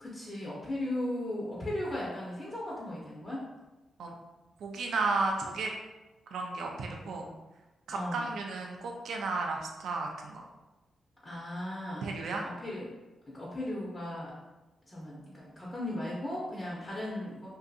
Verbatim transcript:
그치. 어패류, 어패류가 약간 생선 같은 거 얘기하는 거야? 어, 고기나 조개 그런 게 어패류고, 어. 갑각류는 꽃게나 랍스터 같은 거. 아, 어패류야? 어패류. 그러니까 어패류가, 잠깐만. 그러니까 각각류 말고 그냥 다른 거